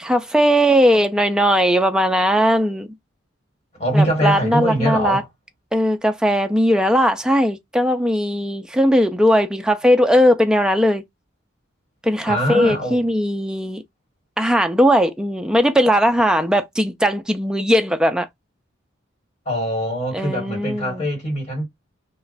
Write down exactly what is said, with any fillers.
คาเฟ่หน่อยๆประมาณนั้นอ๋อแบบมีกาแฟร้านน่ารัขายด้วยอย่างเงี้ยเหรอกน่ารักเออกาแฟมีอยู่แล้วล่ะใช่ก็ต้องมีเครื่องดื่มด้วยมีคาเฟ่ด้วยเออเป็นแนวนั้นเลยเป็นอ่าคาเฟ่โอ้ที่มีอาหารด้วยอืมไม่ได้เป็นร้านอาหารแบบจริงจังกินมื้อเย็นแบบนั้นอะอ๋อเคือแบบเหมือนเป็นออคาเฟ่ที่มีทั้ง